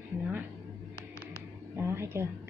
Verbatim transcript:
đó đó, thấy chưa,